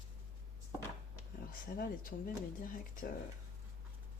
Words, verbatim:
Alors celle-là, elle est tombée, mais direct... Euh...